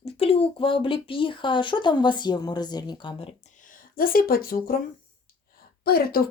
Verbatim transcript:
клюква, обліпіха, що там у вас є в морозильній камері. Засипати цукром, перетовкти